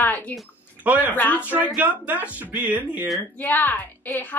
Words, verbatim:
Uh, you. Oh yeah, Fruit Strike gum. That should be in here. Yeah, it has.